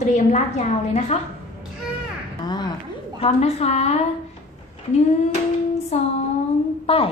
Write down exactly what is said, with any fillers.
เตรียมลากยาวเลยนะคะค่ะพร้อมนะคะหนึ่งสองไป